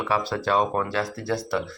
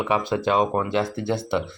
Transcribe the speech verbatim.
कापसाचे आवक जास्तीत जास्त